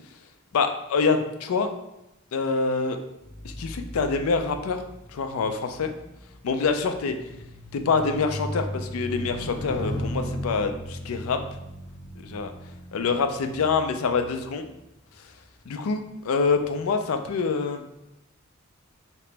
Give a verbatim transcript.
Bah, il y a, tu vois, euh, ce qui fait que t'es un des meilleurs rappeurs, tu vois, euh, français. Bon, bien sûr, t'es t'es pas un des meilleurs chanteurs parce que les meilleurs chanteurs, euh, pour moi, c'est pas tout ce qui est rap. Déjà, le rap c'est bien, mais ça va deux secondes. Du coup, euh, pour moi, c'est un peu. euh,